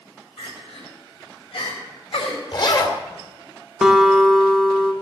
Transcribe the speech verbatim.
(no speech)